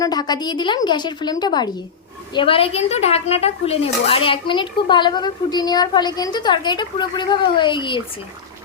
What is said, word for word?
ঢাকা দিয়ে দিলাম গ্যাসের ফ্লেমটা বাড়িয়ে। এবারে কিন্তু ঢাকনাটা খুলে নেব আর এক মিনিট খুব ভালোভাবে ফুটিয়ে নেওয়ার ফলে কিন্তু তরকারিটা পুরোপুরিভাবে হয়ে গিয়েছে।